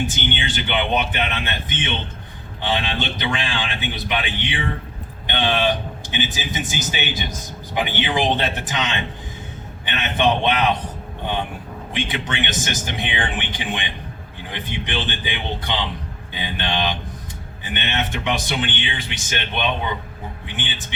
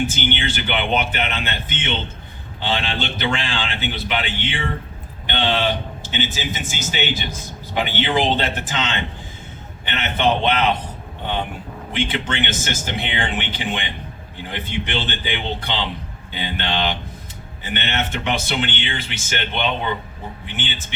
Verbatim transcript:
seventeen years ago, I walked out on that field uh, and I looked around. I think it was about a year uh, in its infancy stages. It was about a year old at the time. And I thought, wow, um, we could bring a system here and we can win. You know, if you build it, they will come. And uh, and then after about so many years, we said, well, we're, we're, we need it to be